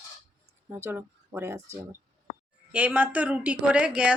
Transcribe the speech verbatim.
চলো পরে আসছি আবার। এইমাত্র রুটি করে গ্যাস